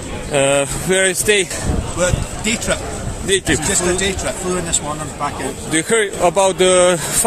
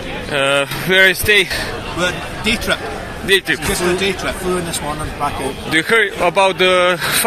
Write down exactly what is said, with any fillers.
Uh, where is day? Well, day trip. Day trip. It's just a day trip. Flew in this morning, back out. Do you hear about the